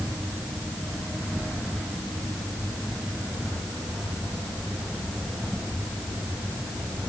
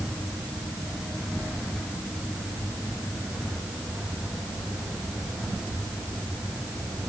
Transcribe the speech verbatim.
(no speech)